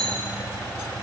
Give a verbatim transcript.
(no speech)